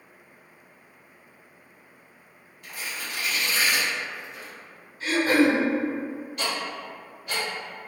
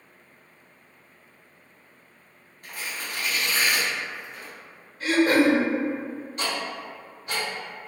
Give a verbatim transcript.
(no speech)